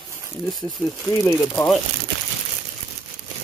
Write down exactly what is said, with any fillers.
And this is the three liter pot.